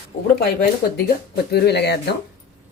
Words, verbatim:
ఇప్పుడు పై పైన కొద్దిగా కొత్తిమీర ఇలాగ వేద్దాం.